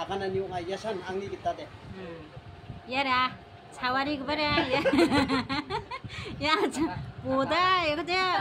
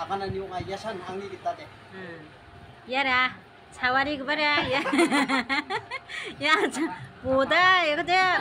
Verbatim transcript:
가난 이유가 예산 악리 있다대. 응. 얘라 차와리 그거래. 야, 보다 이거 돼.